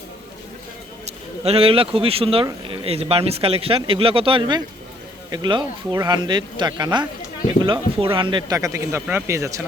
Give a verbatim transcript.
দর্শক এগুলো খুবই সুন্দর, এই যে বার্মিজ কালেকশন। এগুলো কত আসবে? এগুলো ফোর হান্ড্রেড টাকা না, এগুলো ফোর হান্ড্রেড টাকাতে কিন্তু আপনারা পেয়ে যাচ্ছেন।